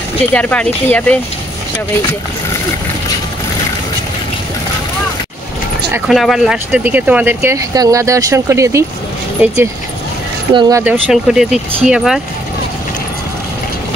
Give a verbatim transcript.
যে যার বাড়িতে যাবে সবাই। যে এখন আবার লাস্টের দিকে তোমাদেরকে গঙ্গা দর্শন করিয়ে দিই। এই যে গঙ্গা দর্শন করিয়ে দিচ্ছি আবার।